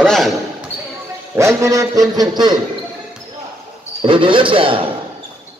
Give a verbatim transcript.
Right. One minute ten fifteen. Ready, let's go.